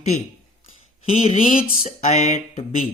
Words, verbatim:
T. He reads at B.